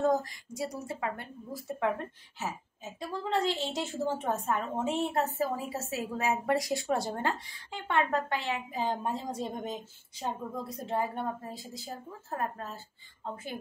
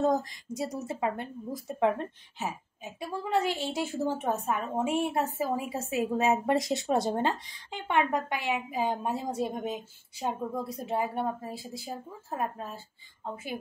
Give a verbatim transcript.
যে তুলতে পারবেন, বুঝতে পারবেন। হ্যাঁ, একটা বলবো না যে এইটাই শুধুমাত্র আছে, আর অনেক আছে অনেক আছে, এগুলো একবারে শেষ করা যাবে না। আমি পার্ট বাই পাই এক মাঝে মাঝে এভাবে শেয়ার করবো, কিছু ডায়াগ্রাম আপনাদের সাথে শেয়ার করবো, তাহলে আপনারা অবশ্যই